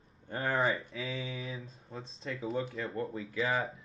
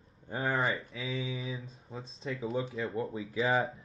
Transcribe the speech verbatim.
All right, and let's take a look at what we got.